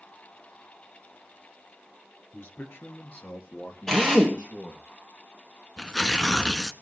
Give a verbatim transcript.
He's picturing himself walking along the shore.